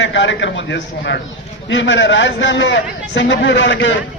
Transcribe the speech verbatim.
కార్యక్రమం చేస్తున్నాడు. ఈ మరి రాజధానిలో సింగపూర్ వాళ్ళకి